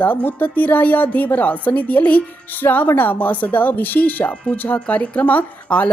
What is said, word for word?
ಮುತ್ತತ್ತಿರಾಯ ದೇವರ ಸನ್ನಿಧಿಯಲ್ಲಿ ಶ್ರಾವಣ ಮಾಸದ ವಿಶೇಷ ಪೂಜಾ ಕಾರ್ಯಕ್ರಮ